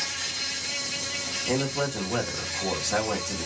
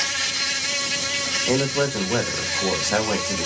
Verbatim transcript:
In the pleasant weather, of course, I went to the